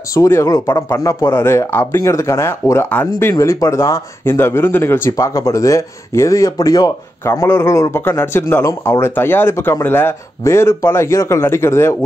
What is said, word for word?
சூர்யா ஒரு படம் பண்ண போறாரு அப்படிங்கிறதுக்கான ஒரு அன்பின் வெளிப்பாடு தான் இந்த விருந்து நிகழ்ச்சி பார்க்கப்படுது. எது எப்படியோ கமல் அவர்கள் ஒரு பக்கம் நடிச்சிருந்தாலும் அவருடைய தயாரிப்பு கம்பெனியில் வேறு பல ஹீரோக்கள் நடிக்கிறது